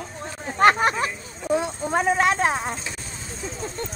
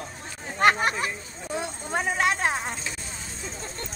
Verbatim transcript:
Umano rada.